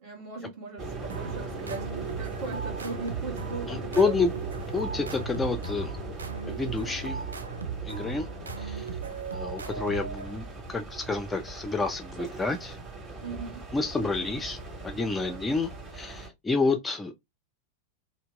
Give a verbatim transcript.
Э, может, можешь рассказать какой-то трудный путь был? Трудный путь это когда вот э, ведущий игры, э, у которого я, б- как скажем так, собирался бы играть, Мгм. мы собрались один на один, и вот